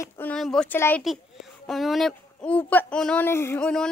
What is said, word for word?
उन्होंने बोट चलाई थी। उन्होंने ऊपर उन्होंने उन्होंने